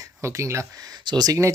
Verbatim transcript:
ஓகேங்களா. So signature